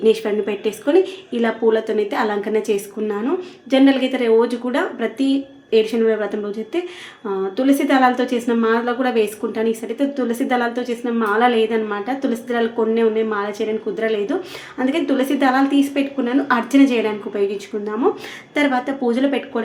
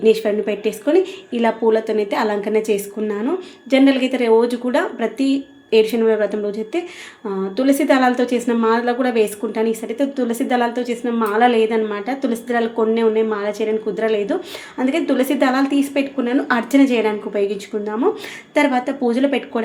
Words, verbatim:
ఈశ్వరుని పెట్టేసుకొని ఇలా పూలతోనైతే అలంకరణ చేసుకున్నాను. జనరల్గా అయితే రోజు కూడా ప్రతి ఏడు శనివారం వ్రతం రోజు అయితే తులసి దళాలతో చేసిన మాల కూడా వేసుకుంటాను. ఈసారి అయితే తులసి దళాలతో చేసిన మాల లేదనమాట. తులసి దళాలు కొన్నే ఉన్నాయి, మాల చేయడానికి కుదరలేదు. అందుకని తులసి దళాలు తీసి పెట్టుకున్నాను, అర్చన చేయడానికి ఉపయోగించుకుందాము. తర్వాత పూజలు పెట్టుకోవడానికి